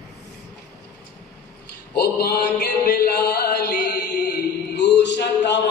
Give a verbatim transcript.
ओ बांग बिलाली